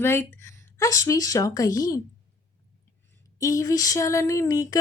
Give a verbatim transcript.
wait Ashwi shock అయ్యి, ఈ విషయాలన్నీ నీక